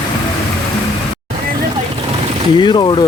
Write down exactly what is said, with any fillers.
ഈ റോഡ്